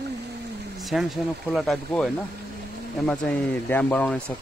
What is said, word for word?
सानो सानो खोला टाइपको हैन, यसमा चाहिँ ड्याम बनाउने